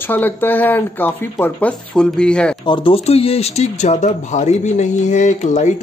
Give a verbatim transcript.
अच्छा लगता है एंड काफी पर्पसफुल भी है। और दोस्तों ये स्टिक ज्यादा भारी भी नहीं है, एक लाइट